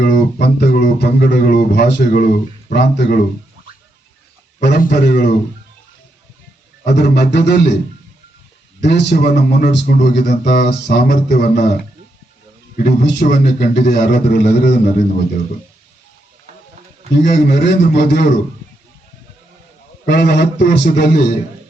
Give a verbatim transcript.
ಪಂಥಗಳು, ಪಂಗಡಗಳು, ಭಾಷೆಗಳು, ಪ್ರಾಂತಗಳು, ಪರಂಪರೆಗಳು, ಅದರ ಮಧ್ಯದಲ್ಲಿ ದೇಶವನ್ನು ಮುನ್ನಡೆಸ್ಕೊಂಡು ಹೋಗಿದಂತ ಸಾಮರ್ಥ್ಯವನ್ನ ಇಡೀ ವಿಶ್ವವನ್ನೇ ಕಂಡಿದೆ ಯಾರಾದ್ರಲ್ಲಿ ಆದರೆ ಅದು ನರೇಂದ್ರ ಮೋದಿ ಅವರು. ಹೀಗಾಗಿ ನರೇಂದ್ರ ಮೋದಿ ಅವರು ಕಳೆದ ಹತ್ತು ವರ್ಷದಲ್ಲಿ